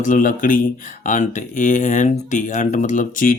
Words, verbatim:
मतलब लकड़ी, अंट A N T अंट मतलब चीट